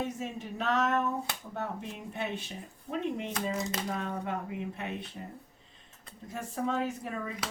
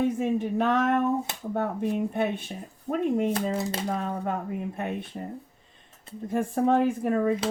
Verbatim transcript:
He's in denial about being patient. What do you mean they're in denial about being patient? Because somebody's going to regret